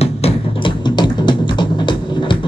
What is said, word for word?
(no speech)